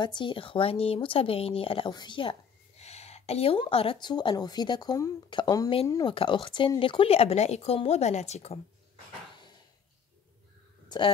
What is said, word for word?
إخواني متابعيني الأوفياء، اليوم أردت أن أفيدكم كأم وكأخت لكل أبنائكم وبناتكم.